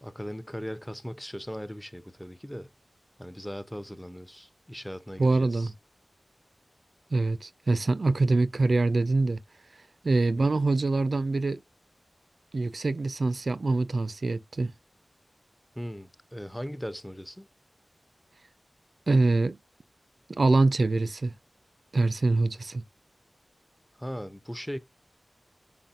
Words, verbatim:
Akademik kariyer kasmak istiyorsan ayrı bir şey bu tabii ki de. Hani biz hayata hazırlanıyoruz. İş hayatına Bu arada gireceğiz. evet. Ya sen akademik kariyer dedin de e, bana hocalardan biri yüksek lisans yapmamı tavsiye etti. Hmm. E, hangi dersin hocası? E, Alan çevirisi dersinin hocası. Ha, bu şey